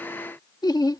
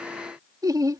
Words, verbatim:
Hehe.